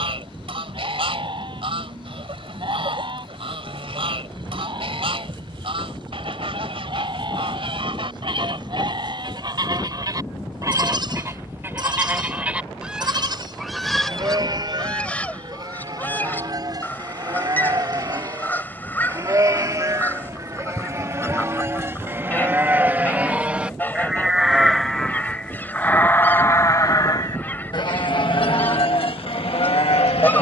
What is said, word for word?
(no speech)